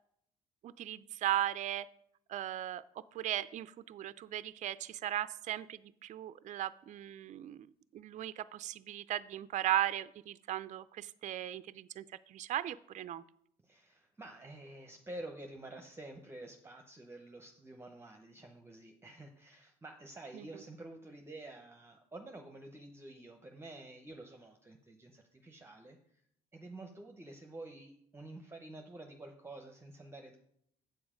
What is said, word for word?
utilizzare, uhm, oppure in futuro tu vedi che ci sarà sempre di più la mhmm, l'unica possibilità di imparare utilizzando queste intelligenze artificiali oppure no? Ma, ehm, spero che rimarrà sempre spazio per lo studio manuale, diciamo così. Ma sai, io ho Mh-mh. sempre avuto l'idea, o almeno come lo utilizzo io, per me io lo uso molto l'intelligenza artificiale, ed è molto utile se vuoi un'infarinatura di qualcosa senza andare